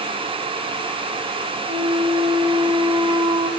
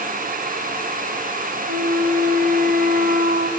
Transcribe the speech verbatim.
(no speech)